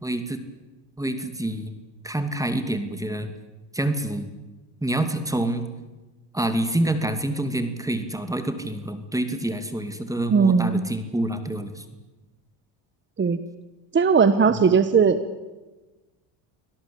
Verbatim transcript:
为自为自己看开一点，我觉得这样子你要从啊理性跟感性中间可以找到一个平衡，对自己来说也是个莫大的嗯，进步啦，对我来说。对。这样我很好奇，就是